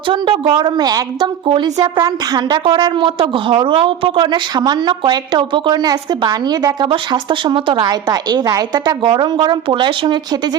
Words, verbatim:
প্রচণ্ড গরমে একদম কলিজা প্রাণ ঠান্ডা করার মতো ঘরোয়া উপকরণে সামান্য কয়েকটা উপকরণে আজকে বানিয়ে দেখাবো স্বাস্থ্যসম্মত রায়তা। এই রায়তাটা গরম গরম পোলাওয়ের সঙ্গে খেতে যে